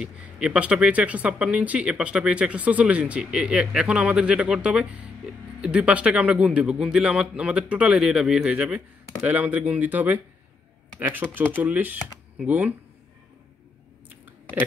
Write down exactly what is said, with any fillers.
এ পাশটা পেয়েছি একশো ছাপ্পান্ন ইঞ্চি, এ পাশটা পেয়েছি একশো চৌচল্লিশ ইঞ্চি। এখন আমাদের যেটা করতে হবে, দুই পাশটাকে আমরা গুণ দেবো, গুণ দিলে আমার আমাদের টোটাল এরিয়াটা বের হয়ে যাবে। তাহলে আমাদের গুণ দিতে হবে একশো চৌচল্লিশ গুণ